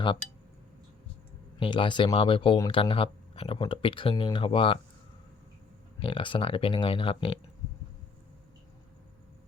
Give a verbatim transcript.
ครับนี่ลายเสมาใบโพเหมือนกันนะครับเดี๋ยวผมจะปิดครึ่งนึงนะครับว่านี่ลักษณะจะเป็นยังไงนะครับนี่